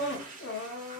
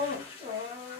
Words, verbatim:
(no speech)